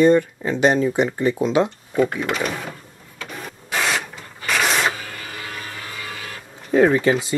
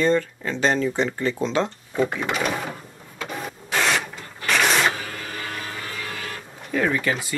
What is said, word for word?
here, and then you can click on the copy button. Here we can see